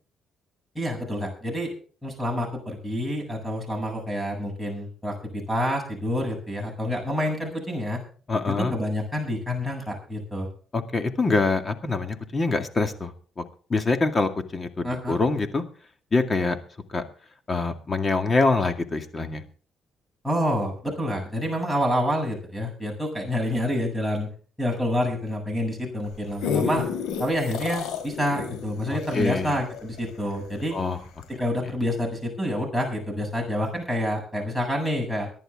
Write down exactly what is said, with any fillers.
Iya betul, Kak. Jadi, mmm, selama aku pergi atau selama aku kayak mungkin beraktivitas, tidur gitu ya, atau enggak memainkan kucingnya, itu Heeh. kebanyakan di kandang, Kak, gitu. Oke, itu nggak, apa namanya, kucingnya nggak stres tuh? Wak biasanya kan kalau kucing itu Heeh heeh. dikurung gitu, dia kayak suka, eee, mengeong-ngeong lah gitu istilahnya. Oh, betul, Kak. Jadi memang awal-awal gitu ya, dia tuh kayak nyari-nyari ya jalan jalan keluar gitu, nggak pengen di situ mungkin lama-lama, tapi akhirnya bisa gitu, maksudnya terbiasa Oke. gitu di situ. Jadi, Oh, oke ketika udah oke. terbiasa di situ, ya udah gitu, biasa aja. Bahkan kayak kayak misalkan nih, kayak